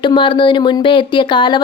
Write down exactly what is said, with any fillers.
മാറുന്നതിന് മുൻപേ എത്തിയ കാലവ